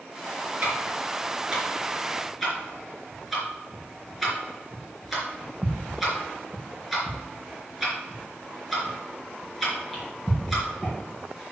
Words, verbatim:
(no speech)